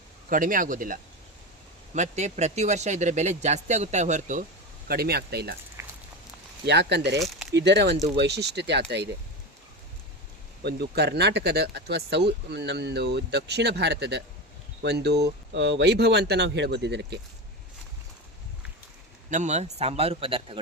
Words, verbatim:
ಕಡಿಮೆ ಆಗೋದಿಲ್ಲ. ಮತ್ತು ಪ್ರತಿ ವರ್ಷ ಇದರ ಬೆಲೆ ಜಾಸ್ತಿ ಆಗುತ್ತಾ ಹೊರತು ಕಡಿಮೆ ಆಗ್ತಾ ಇಲ್ಲ. ಯಾಕಂದರೆ ಇದರ ಒಂದು ವೈಶಿಷ್ಟ್ಯತೆ ಆ ಥರ ಇದೆ. ಒಂದು ಕರ್ನಾಟಕದ ಅಥವಾ ಸೌ ನಮ್ಮದು ದಕ್ಷಿಣ ಭಾರತದ ಒಂದು ವೈಭವ ಅಂತ ನಾವು ಹೇಳ್ಬೋದು ಇದಕ್ಕೆ. ನಮ್ಮ ಸಾಂಬಾರು ಪದಾರ್ಥಗಳು